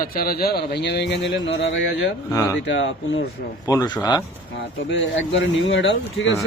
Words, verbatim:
চার হাজার আর ভেঙে ভেঙে নিলে নয় আড়াই হাজার, এটা পনেরোশো পনেরোশো হ্যাঁ, তবে একবারে নিউ অ্যাডাল্ট ঠিক আছে।